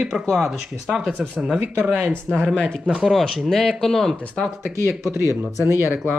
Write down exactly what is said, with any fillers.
Прокладочки, ставте це все на Вікторенс, на Герметик, на хороший, не економте, ставте такі, як потрібно. Це не є реклама.